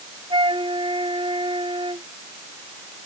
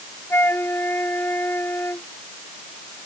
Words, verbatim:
(no speech)